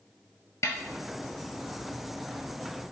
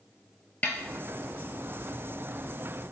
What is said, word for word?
(no speech)